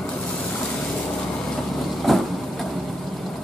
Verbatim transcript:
(no speech)